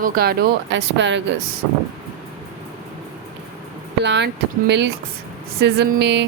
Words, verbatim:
avocado, asparagus. Plant milks, sesame,